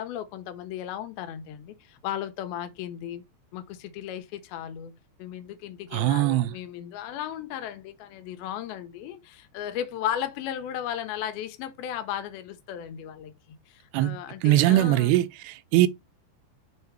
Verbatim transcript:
లో కొంతమంది ఎలా ఉంటారంటే అండి, వాళ్ళతో మాకేంది, మాకు సిటీ లైఫే చాలు. మేమెందుకు ఇంటికెళ్ళాలి, ఆ! మేమెందు అలా ఉంటారండి. కానీ అది రాంగ్ అండి. ఆహ్, రేపు వాళ్ళ పిల్లలు గూడా వాళ్ళని అలా జేసినప్పుడే ఆ బాధ తెలుస్తదండి వాళ్ళకి. అన్ ఆహ్, అంటే ఆ! నిజంగా మరి ఈ